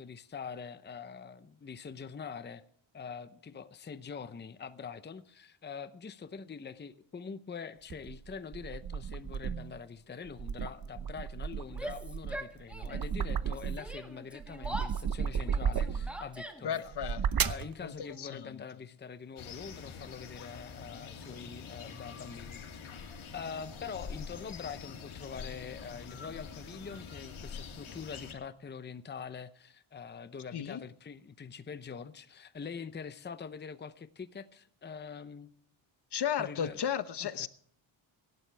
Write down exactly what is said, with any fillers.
di stare, eh, di soggiornare eh, tipo sei giorni a Brighton, eh, giusto per dirle che comunque c'è il treno diretto se vorrebbe andare a visitare Londra, da Brighton a Londra un'ora di treno ed è diretto e la ferma direttamente in stazione centrale a Victoria. Eh, in caso che vorrebbe andare a visitare di nuovo Londra o farlo vedere ai uh, suoi uh, da bambini. Uh, però intorno a Brighton può trovare uh, il Royal Pavilion, che è questa struttura di carattere orientale uh, dove abitava il, pri- il principe George. Lei è interessato a vedere qualche ticket? Um, Certo, il... certo. Se, okay.